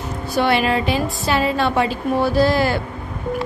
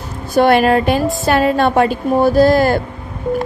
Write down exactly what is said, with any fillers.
so என்னோடய tenth standard நான் படிக்கும்போது